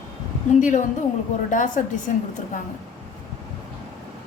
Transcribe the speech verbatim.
முந்தியில் வந்து உங்களுக்கு ஒரு டாசர் டிசைன் கொடுத்துருக்காங்க.